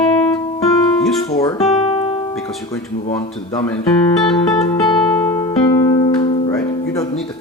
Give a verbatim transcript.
Use four because you're going to move on to the dominant. Right? You don't need a